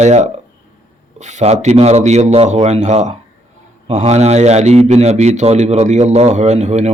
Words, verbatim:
ഫാത്തിമ റളിയല്ലാഹു അൻഹ മഹാനായ അലി ഇബ്നു അബി ത്വാലിബ് റളിയല്ലാഹു അൻഹുവിനോട്